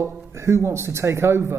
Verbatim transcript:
Who wants to take over?